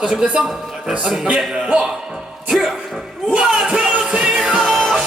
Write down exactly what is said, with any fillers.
자, 준비됐어? 됐습니다. 예, 원, 투, 원, 투, 쓰리.